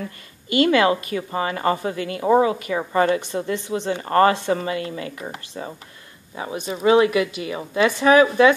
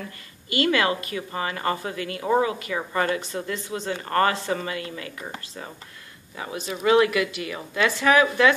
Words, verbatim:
email coupon off of any oral care products. So this was an awesome money maker. So that was a really good deal. That's how that's